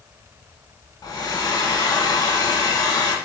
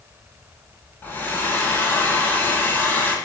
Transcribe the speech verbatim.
(no speech)